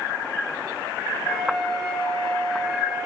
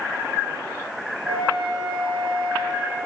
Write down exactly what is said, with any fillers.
(no speech)